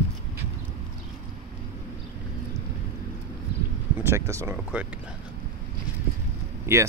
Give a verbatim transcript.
Let me check this one real quick. Yes.